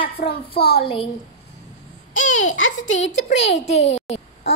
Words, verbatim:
from falling. Hey, as a state separated.